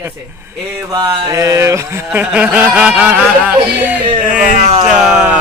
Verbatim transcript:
আছে এবার